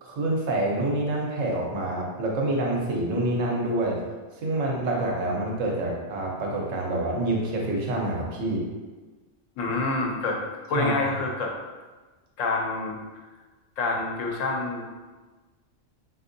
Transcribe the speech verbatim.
คลื่นแสงนู่นนี่นั่นแผ่ออกมาครับแล้วก็มีรังสีนู่นนี่นั่นด้วยซึ่งมันหลักๆแล้วมันเกิดจากอ่าปรากฏการณ์แบบว่านิวเคลียร์ฟิวชันนะครับพี่อืมเกิดพูดใช่ง่ายๆก็คือเกิดการการฟิวชั่น